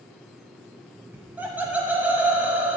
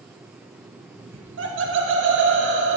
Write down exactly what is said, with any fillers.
(no speech)